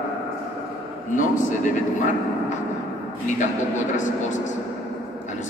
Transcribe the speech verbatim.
No se debe tomar agua, ni tampoco otras cosas, a no ser